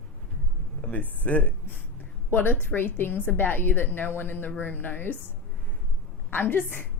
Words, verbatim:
That'd be sick. What are three things about you that no one in the room knows? I'm just